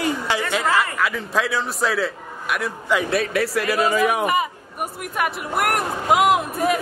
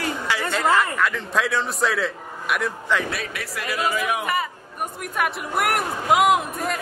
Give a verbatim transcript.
That's hey, right. I, I didn't pay them to say that. I didn't. Hey, they they said hey, that on their own. Go Sweet Touch of the Wing was boom, Teddy.